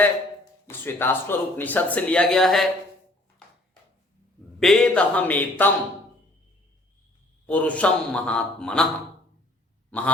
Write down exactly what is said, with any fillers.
श्वेताश्वर उपनिषद से लिया गया है। वेदहमेतम पुरुषम महात्मनः।